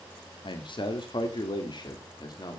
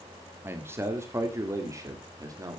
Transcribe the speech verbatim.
I am satisfied your ladyship has not